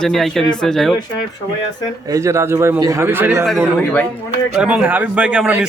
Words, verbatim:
জানি আইকা দিছে যাই হোক সবাই আছেন এই যে রাজু ভাই মহবুব ভাই এবং হাবিব ভাইকে আমরা মিস